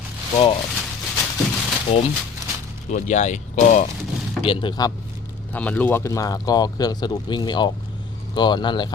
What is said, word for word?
ก็ผมส่วนใหญ่ก็เปลี่ยนเถอะครับถ้ามันรั่วขึ้นมาก็เครื่องสะดุดวิ่งไม่ออกก็นั่นแหละครับ